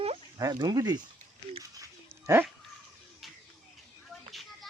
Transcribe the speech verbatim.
হ্যাঁ ধুমকি দিস হ্যাঁ